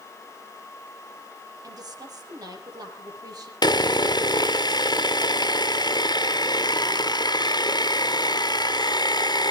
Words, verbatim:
and discuss the night with lack of appreciation.